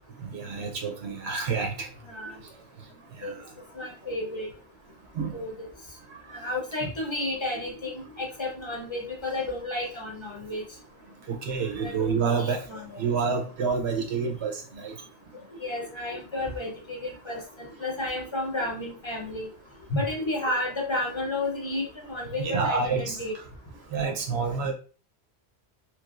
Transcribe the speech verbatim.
Yeah, yeah, chokan. Yeah, right. Uh, Yeah. it's my favorite food. It's, outside to we eat anything except non-veg because I don't like non- non-veg. Okay, you I do. You don't are a eat ve- you non-veg. are a pure vegetarian person, right? Yes, I am pure vegetarian person. Plus, I am from Brahmin family. But in Bihar, the Brahmin laws eat non-veg, but I Yeah, didn't it's eat. yeah, it's normal.